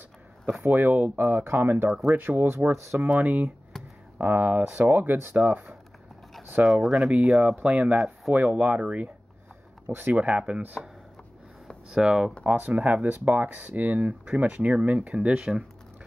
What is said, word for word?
The foil uh, Common Dark Ritual is worth some money. Uh, so all good stuff. So we're going to be uh, playing that foil lottery. We'll see what happens. So awesome to have this box in pretty much near mint condition.